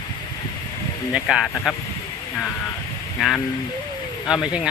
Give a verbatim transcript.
บรรยากาศนะครับงานเออไม่ใช่งาน